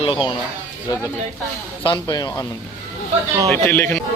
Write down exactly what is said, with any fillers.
ਲਿਖਾਉਣਾ ਰਜ਼ਕ ਸੰਨ ਪਏ ਆਨੰਦ ਇੱਥੇ ਲਿਖਣਾ